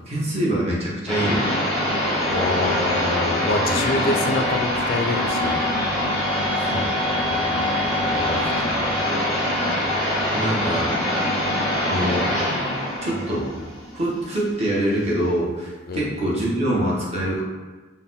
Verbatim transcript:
懸垂はめちゃくちゃいい。もう中で背中も鍛えれるし、なんかちょっとふふってやれるけど、結構重量も扱える。